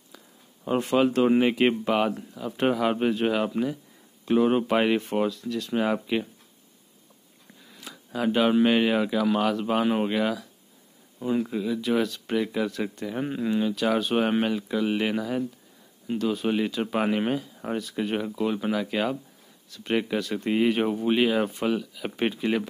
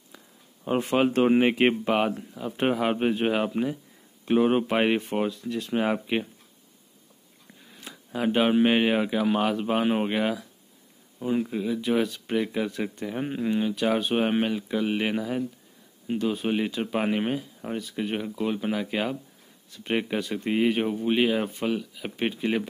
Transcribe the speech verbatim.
और फल तोड़ने के बाद आफ्टर हार्वेस्ट जो है आपने क्लोरोपाइरीफॉस, जिसमें आपके डर्मेरिया हो गया, मासबान हो गया, उन जो है स्प्रे कर सकते हैं। चार सौ एम एल कर लेना है दो सौ लीटर पानी में, और इसका जो है गोल बना के आप स्प्रे कर सकते हैं। ये जो वूली एप्पल एफिड के लिए